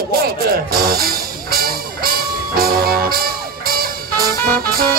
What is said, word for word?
Walk back.